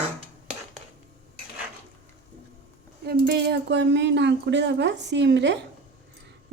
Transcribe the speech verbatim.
एबे या को हमें ढांकुड़ी दबा सिम रे